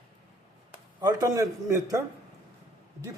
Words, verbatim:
alternate method,